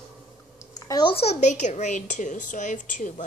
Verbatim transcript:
I also have Make It Rain too, so I have two. But